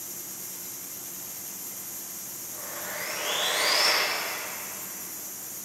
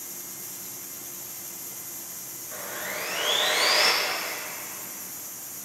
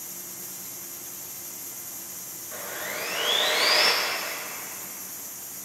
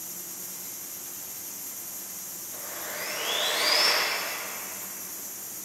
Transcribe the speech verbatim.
(no speech)